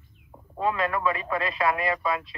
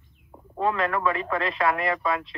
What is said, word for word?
ਉਹ ਮੈਨੂੰ ਬੜੀ ਪਰੇਸ਼ਾਨੀ ਹੈ ਪੰਚ।